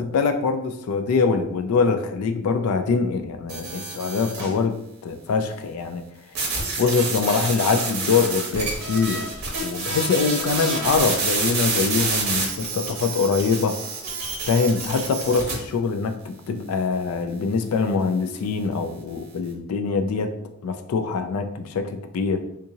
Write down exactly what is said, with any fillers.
خد بالك برضو السعودية وال- ودول الخليج برضو هتنقل، يعني السعودية اتطورت فشخ يعني، وصلت لمراحل عدت الدول الأوروبية كتير، وبحيث إن كمان عرب زينا زيهم من ثقافات قريبة، فاهم؟ حتى فرص الشغل هناك بتبقى بالنسبة للمهندسين أو الدنيا ديت مفتوحة هناك بشكل كبير.